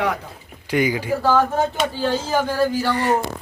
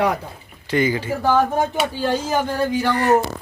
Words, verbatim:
ਠੀਕ ਠੀਕ। ਗੁਰਦਾਸਪੁਰ ਝੋਟੀ ਆਈ ਆ ਮੇਰੇ ਵੀਰਾਂ ਕੋ।